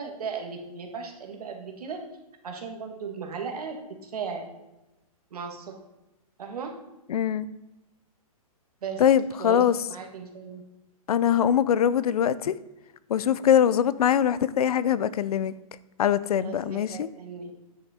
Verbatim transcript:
ده قلّبي، ما ينفعش تقلّبي قبل كده عشان برضه المعلقة بتتفاعل مع السكر، فاهمة؟ إمم. بس طيب وهيضبط خلاص، معاكِ إن شاء الله. أنا هاقوم أجرّبه دلوقتي وأشوف كده لو ضبط معايا ولو احتجت أي حاجة هابقى أكلمِك على الواتساب خلاص بقى، ماشي ماشي؟ هاستناكِ.